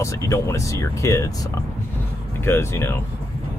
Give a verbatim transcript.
that you don't want to see your kids because, you know,